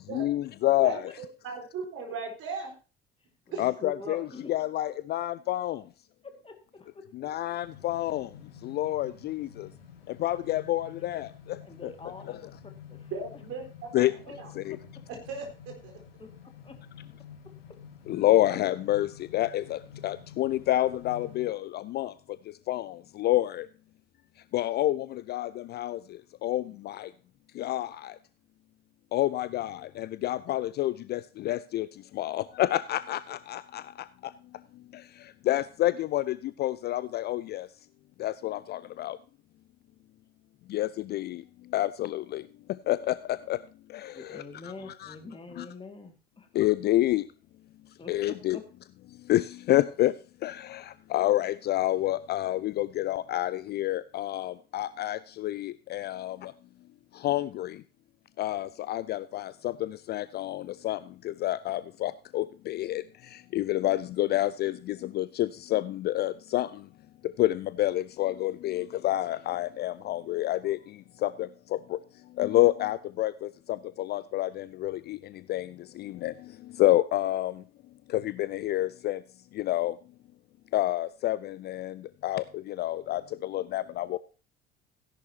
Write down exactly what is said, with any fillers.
Jesus. I took it right there. I'm trying to tell you, she got like nine phones. Nine phones. Lord Jesus. And probably got more than that. see, see. Lord have mercy. That is a, a twenty thousand dollar bill a month for just phones. Lord. But oh, woman of God, them houses. Oh my God. Oh my God. And the guy probably told you that's that's still too small. That second one that you posted, I was like, oh yes, that's what I'm talking about. Yes, indeed. Absolutely. Amen. Amen. Amen. Indeed. Indeed. All right, y'all. Well, uh, we're going to get on out of here. Um, I actually am hungry. Uh, so I've got to find something to snack on or something because I, uh, before I go to bed, even if I just go downstairs and get some little chips or something, to, uh, something to put in my belly before I go to bed because I, I am hungry. I did eat something for a little after breakfast and something for lunch, but I didn't really eat anything this evening. So, um, because we've been in here since, you know, uh, seven and I, you know, I took a little nap and I woke